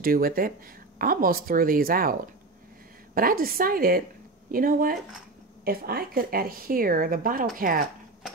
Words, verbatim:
do with it. Almost threw these out. But I decided, you know what? If I could adhere the bottle cap